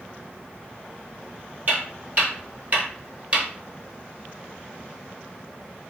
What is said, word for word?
(no speech)